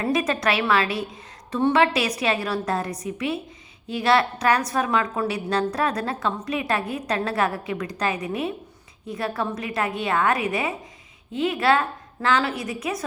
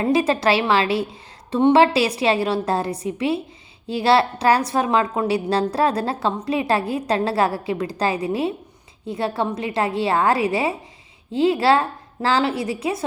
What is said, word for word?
ಖಂಡಿತ ಟ್ರೈ ಮಾಡಿ, ತುಂಬ ಟೇಸ್ಟಿಯಾಗಿರೋಂತಹ ರೆಸಿಪಿ. ಈಗ ಟ್ರಾನ್ಸ್ಫರ್ ಮಾಡ್ಕೊಂಡಿದ್ದ ನಂತರ ಅದನ್ನು ಕಂಪ್ಲೀಟಾಗಿ ತಣ್ಣಗಾಗೋಕ್ಕೆ ಬಿಡ್ತಾ ಇದ್ದೀನಿ. ಈಗ ಕಂಪ್ಲೀಟಾಗಿ ಆರಿದೆ. ಈಗ ನಾನು ಇದಕ್ಕೆ